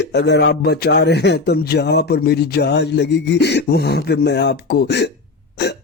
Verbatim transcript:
अगर आप बचा रहे हैं तो जहाँ पर मेरी जहाज लगेगी वहां पे मैं आपको